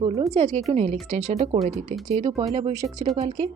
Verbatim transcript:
বললো যে আজকে একটু নেল এক্সটেনশনটা করে দিতে, যেহেতু পয়লা বৈশাখ ছিল কালকে